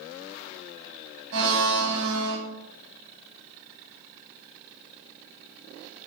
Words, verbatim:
(no speech)